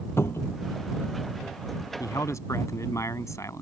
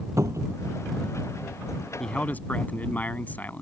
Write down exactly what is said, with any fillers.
He held his breath in admiring silence.